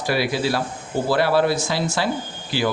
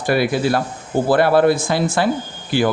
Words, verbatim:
রেখে দিলাম, উপরে আবার ওই সাইন সাইন কী হবে